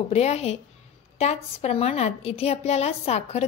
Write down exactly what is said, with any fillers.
खोबरे आहे त्याच प्रमाणात इथे आपल्याला साखर